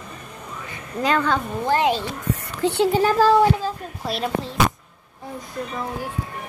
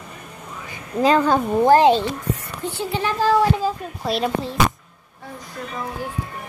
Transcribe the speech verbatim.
Now have legs. Christian, can I borrow one of your Play-Doh, please? Oh, sure, borrow this.